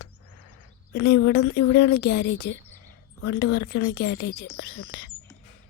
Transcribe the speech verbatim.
പിന്നെ ഇവിടെ ഇവിടെയാണ് ഗ്യാരേജ്, വണ്ടി വർക്ക് ചെയ്യണ ഗ്യാരേജ് ഉണ്ട്.